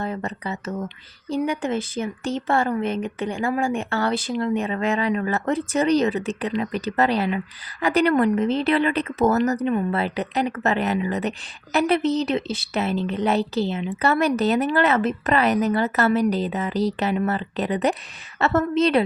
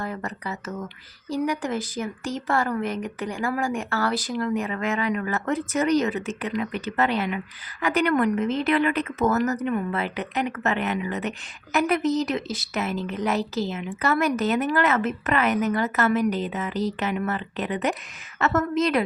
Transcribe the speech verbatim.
വബർക്കാത്തു. ഇന്നത്തെ വിഷയം തീപ്പാറും വേഗത്തിൽ നമ്മളെ ആവശ്യങ്ങൾ നിറവേറാനുള്ള ഒരു ചെറിയൊരു ദിക്റിനെ പറ്റി പറയാനാണ്. അതിനു മുൻപ് വീഡിയോയിലോട്ടേക്ക് പോകുന്നതിന് മുമ്പായിട്ട് എനിക്ക് പറയാനുള്ളത്, എൻ്റെ വീഡിയോ ഇഷ്ടമായെങ്കിൽ ലൈക്ക് ചെയ്യാനും കമൻറ്റ് ചെയ്യാൻ, നിങ്ങളുടെ അഭിപ്രായം നിങ്ങൾ കമൻറ്റ് ചെയ്ത് അറിയിക്കാനും മറക്കരുത്. അപ്പം വീഡിയോ